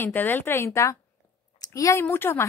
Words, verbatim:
del treinta y hay muchos más